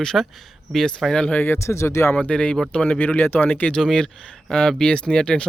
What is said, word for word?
বিষয় BS final হয়ে গেছে। যদিও আমাদের এই বর্তমানে বিরুলিয়াতে অনেকেই জমির বিএস নিয়ে টেনশন